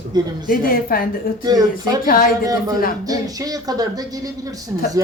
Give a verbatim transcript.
Elimizde. Dede Efendi, Ötü'ye, Zekai'de de falan. Şeye kadar da gelebilirsiniz.